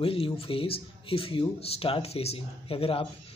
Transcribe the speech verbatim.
will you face if you start facing? अगर आप